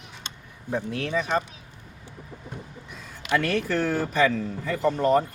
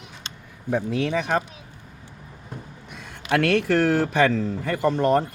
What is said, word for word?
แบบนี้นะครับอันนี้คือแผ่นให้ความร้อน